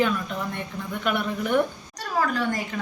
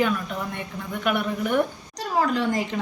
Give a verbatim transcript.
ാണ് കേട്ടോ വന്നേക്കണത് കളറുകൾ ഒത്തിരി മോഡൽ വന്നേക്കണത്.